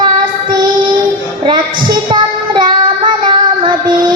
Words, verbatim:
रक्षितं रामनामभिः।